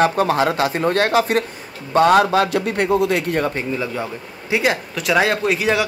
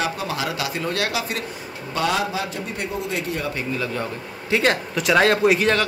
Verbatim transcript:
आपका महारत हासिल हो जाएगा। फिर बार बार जब भी फेंकोगे तो एक ही जगह फेंकने लग जाओगे। ठीक है, तो चराई आपको एक ही जगह